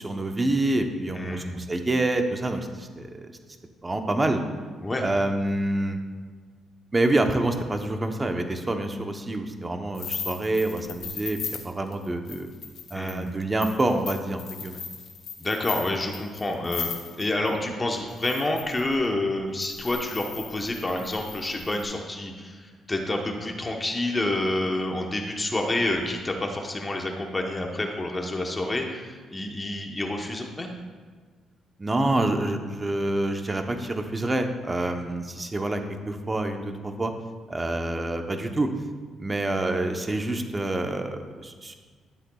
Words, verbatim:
sur nos vies et puis on se Mmh. conseillait tout ça, donc c'était c'était c'était c'était vraiment pas mal. Ouais. Hem, mais oui, après bon, c'était pas toujours comme ça. Il y avait des soirs bien sûr aussi où c'était vraiment, heu, soirée, on va s'amuser et puis il y a pas vraiment de de, heu, Mmh. de «lien fort», on va dire, entre guillemets. D'accord, ouais, je comprends, heu et alors tu penses vraiment que, heu, si toi tu leur proposais par exemple, je sais pas, une sortie peut-être un peu plus tranquille, heu, en début de soirée, heu, quitte à pas forcément les accompagner après pour le reste de la soirée, ils ils ils refuseraient? Non, je je je dirais pas qu'ils refuseraient, hem, si c'est voilà quelques fois, une deux trois fois, heu, pas du tout. Mais, heu, c'est juste, heu, su su